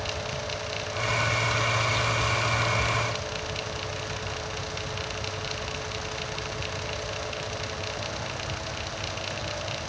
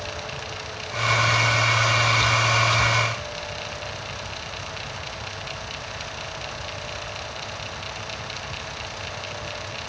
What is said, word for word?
(no speech)